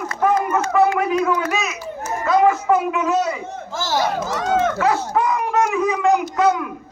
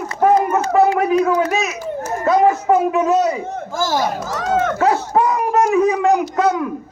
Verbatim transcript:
Guspong, guspong maligo wali. Kamuspong duloy. Guspong dun himem kam.